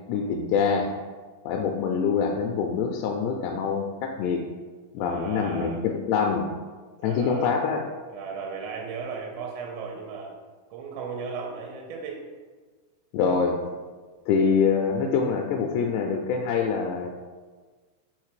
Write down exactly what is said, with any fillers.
đi tìm cha, phải một mình lưu lạc đến vùng nước sông nước Cà Mau khắc nghiệt vào những năm một nghìn chín trăm lăm, kháng chiến chống Pháp á. Rồi, rồi vậy là em nhớ rồi, em có xem rồi nhưng mà cũng không nhớ lắm, đấy em tiếp đi. Rồi thì nói chung là cái bộ phim này được cái hay là